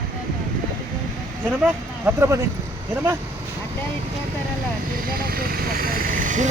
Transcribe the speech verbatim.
ಏನಮ್ಮ ಹತ್ರ ಬನ್ನಿ ಏನಮ್ಮ